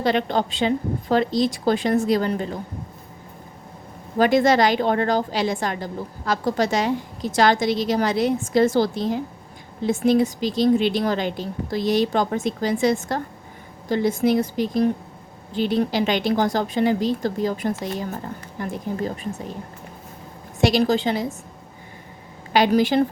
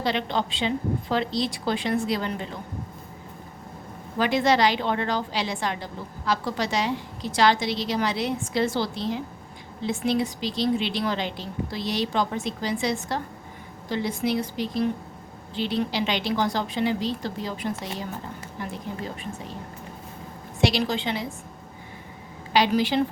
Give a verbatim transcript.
correct option for each questions given below. What is the right order of L S R W? आपको पता है कि चार तरीके के हमारे स्किल्स होती हैं, लिसनिंग, स्पीकिंग, रीडिंग और राइटिंग. तो यही प्रॉपर सीक्वेंस है इसका. तो listening, speaking, reading and writing कौन सा ऑप्शन है? बी. तो बी ऑप्शन सही है हमारा. यहाँ देखें, बी ऑप्शन सही है. Second question is admission